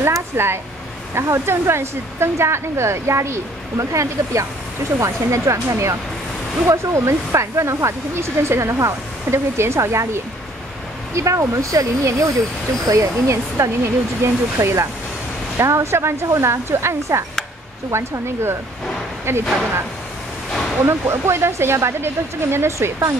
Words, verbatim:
拉起来，然后正转是增加那个压力。我们看一下这个表，就是往前在转，看到没有？如果说我们反转的话，就是逆时针旋转的话，它就会减少压力。一般我们设零点六就就可以了，零点四到零点六之间就可以了。然后上完之后呢，就按下，就完成那个压力调整了。我们过过一段时间要把这里这里面的水放。